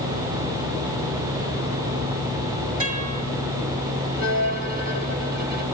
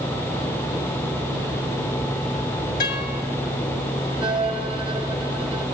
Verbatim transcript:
(no speech)